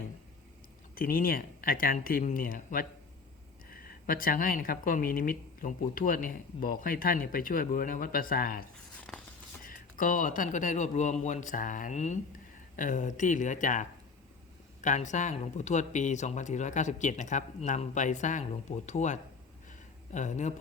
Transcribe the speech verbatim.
ทีนี้เนี่ยอาจารย์ทิมเนี่ยวัดวัดช้างให้นะครับก็มีนิมิตหลวงปู่ทวดเนี่ยบอกให้ท่านเนี่ยไปช่วยบูรณะวัดปราสาทก็ท่านก็ได้รวบรวมมวลสารที่เหลือจากการสร้างหลวงปู่ทวดปีสองพันสี่ร้อยเก้าสิบเจ็ดนะครับนำไปสร้างหลวงปู่ทวดเนื้อ